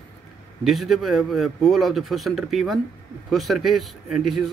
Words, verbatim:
This is the uh, pole of the first center P one, first surface, and this is